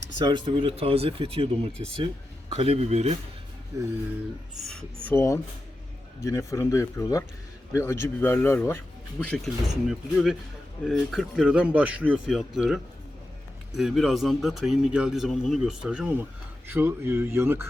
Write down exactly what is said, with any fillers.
Serviste böyle taze Fethiye domatesi, kale biberi, e, soğan, yine fırında yapıyorlar ve acı biberler var. Bu şekilde sunum yapılıyor ve e, kırk liradan başlıyor fiyatları. E, birazdan da tahinli geldiği zaman onu göstereceğim ama şu e, yanık